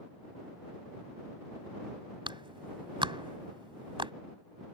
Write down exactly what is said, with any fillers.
(no speech)